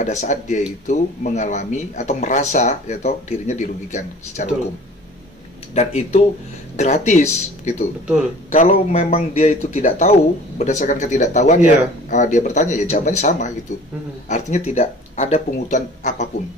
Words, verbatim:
pada saat dia itu mengalami atau merasa ya toh dirinya dirugikan secara Betul. hukum. Dan itu gratis gitu. Betul. Kalau memang dia itu tidak tahu, berdasarkan ketidaktahuannya yeah. uh, dia bertanya, ya jawabannya sama gitu. Hmm. Artinya tidak ada pungutan apapun.